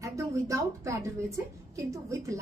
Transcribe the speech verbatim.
একদম without pad রয়েছে কিন্তু উইথ